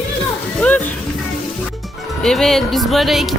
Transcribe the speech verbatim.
Dur. Evet, biz böyle iki